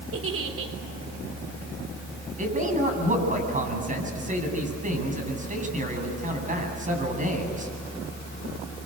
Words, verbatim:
It may not look like common sense to say that these things have been stationary with the town of Bath several days.